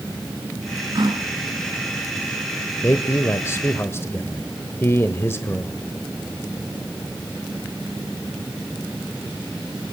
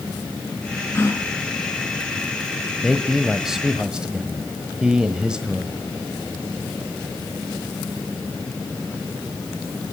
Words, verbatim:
They'd be like sweethearts together, he and his girl.